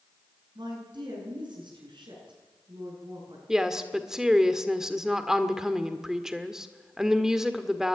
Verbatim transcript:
Yes, but seriousness is not unbecoming in preachers, and the music of the